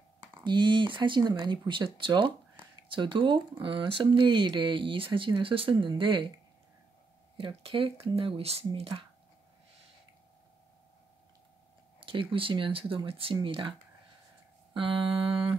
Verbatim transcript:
이 사진을 많이 보셨죠? 저도 어, 썸네일에 이 사진을 썼었는데 이렇게 끝나고 있습니다. 개구지면서도 멋집니다. 어,